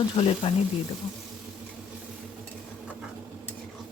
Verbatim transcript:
ঝোলের পানি দিয়ে দেবো।